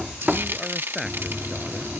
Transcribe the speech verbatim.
You are a factor, daughter.